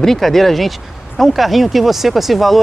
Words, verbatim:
Brincadeira, gente. É um carrinho que você, com esse valor